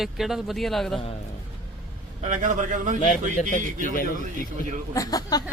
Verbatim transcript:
ਕਿਹੜਾ ਵਧੀਆ ਲੱਗਦਾ? ਰੰਗਾਂ ਦਾ ਫਰਕ ਹੈ ਉਹਨਾਂ ਦੀ, ਕੋਈ ਇੱਕ ਵਜੇ ਇੱਕ ਵਜੇ